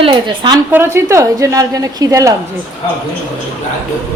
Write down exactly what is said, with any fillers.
লেগেছে, স্নান করেছি তো এই জন্য আর জন্য খিদে লাগছে।